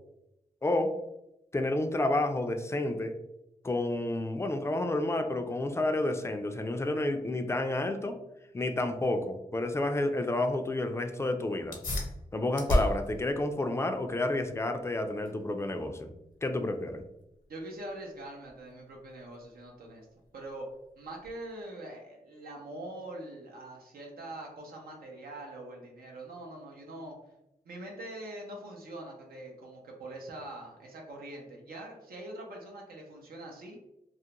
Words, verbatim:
o tener un trabajo decente con, bueno, un trabajo normal, pero con un salario decente, o sea, ni un salario ni, ni tan alto, ni tan poco, pero ese va a ser el trabajo tuyo el resto de tu vida. En pocas palabras, ¿te quieres conformar o quieres arriesgarte a tener tu propio negocio? ¿Qué tú prefieres? Yo quisiera arriesgarme a tener mi propio negocio, siendo honesto, pero más que eh, el amor a cierta cosa material o el dinero, no, no, no, yo no, mi mente no funciona de, como que por esa, esa corriente. Ya si hay otra persona que le funciona así,